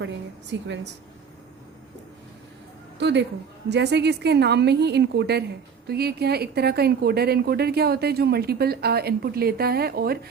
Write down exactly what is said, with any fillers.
पढ़ेंगे सीक्वेंस। तो देखो जैसे कि इसके नाम में ही इनकोडर है, तो ये क्या है, एक तरह का इनकोडर। इनकोडर क्या होता है, जो मल्टीपल इनपुट लेता है और